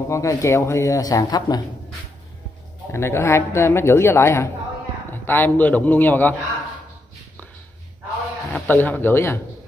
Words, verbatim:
Có cái treo hơi sàn thấp nè, này có hai mét rưỡi trở lại hả? Tay em đụng luôn nha bà con. Hai tư hai mét rưỡi à.